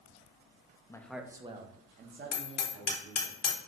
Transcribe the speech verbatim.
My heart swelled, and suddenly I was weeping.